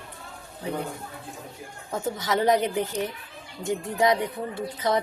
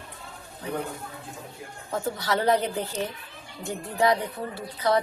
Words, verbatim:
কত ভালো লাগে দেখে যে দিদা দেখুন দুধ খাওয়া